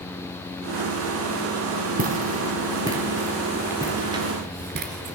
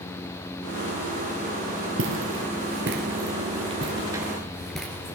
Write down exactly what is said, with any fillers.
(no speech)